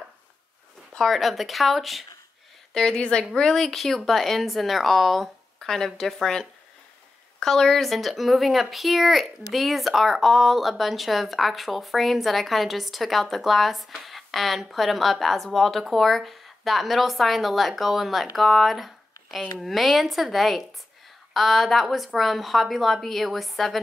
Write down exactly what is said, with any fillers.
part of the couch. There are these like really cute buttons and they're all kind of different colors. And moving up here, these are all a bunch of actual frames that I kind of just took out the glass and put them up as wall decor. That middle sign, the let go and let God, amen to that. Uh, that was from Hobby Lobby. It was seven